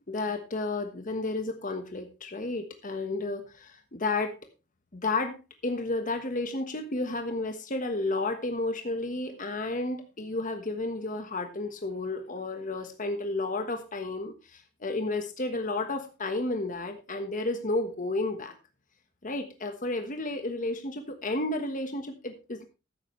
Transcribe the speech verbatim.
that uh, when there is a conflict, right? And uh, that that in the, that relationship you have invested a lot emotionally, and you have given your heart and soul, or uh, spent a lot of time, uh, invested a lot of time in that, and there is no going back, right? Uh, for every rela- relationship to end a relationship, it is